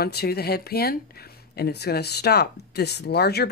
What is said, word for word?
onto the head pin, and it's going to stop this larger